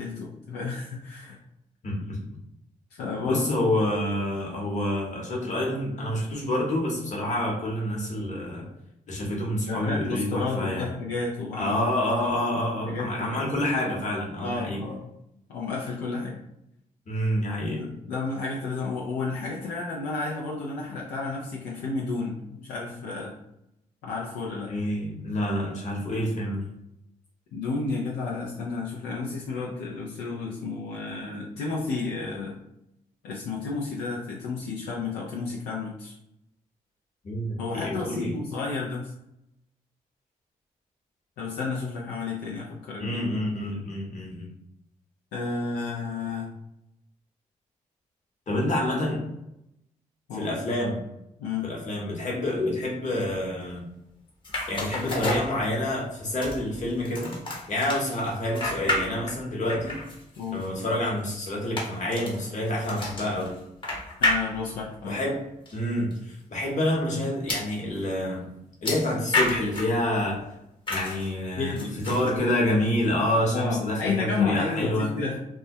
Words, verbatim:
بص هو هو شاتر ايلاند انا ما شفتوش برضو، بس بصراحه كل الناس اللي اللي شافته من صحابي إعلانات بيقولوا لي تحفه واستمرار يعني. وتهيجات اه وعمل اه اه اه اه عم- حاجات عمل كتير. كل حاجه فعلا، اه دي اه حقيقه. اه هو مقفل كل حاجة. امم دي حقيقه. ده من الحاجات اللي زي والحاجات اللي انا ندمان عليها برضو اللي انا حرقتها على نفسي كان فيلم دون، مش عارف آه، عارفه ولا لا. ايه لا لا مش عارفه ايه الفيلم ده. دون يا جدع، استنى اشوف لك، انا ناسي اسم الواد اللي مثله، اسمه آه، تيموثي آه، اسمه تيموثي ده تيموثي شالمت او تيموثي كالمت. مين ده؟ هو في ايه حتى بس بتقول ايه؟ صغير ده بس. طب استنى اشوف لك عمل ايه تاني افكرك بيه. امم امم امم امم آه طب انت عامه في قول. الافلام، في مم. الافلام بتحب بتحب آه، يعني بتحب طريقه معينه في سرد الفيلم كده؟ يعني انا بس هفهمك سؤال، يعني انا مثلا دلوقتي قول. لما بتفرج على المسلسلات الاجتماعيه المصريه انت عارف انا بحبها قوي. آه بص واحد اه. بحب امم بحب انا المشاهد يعني ال- اللي هي بتاعت الصبح اللي فيها يعني هي آه، فطار كده جميل، اه شمس اه اي داخله كده تجمع بطريقه اي تجمع حلوه. فيه